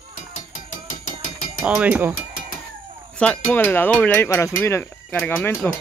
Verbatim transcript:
Vamos, México. Póngale la doble ahí para subir el cargamento.